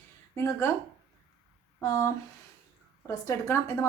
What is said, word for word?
നിങ്ങൾക്ക് റെസ്റ്റ് എടുക്കണം എന്ന്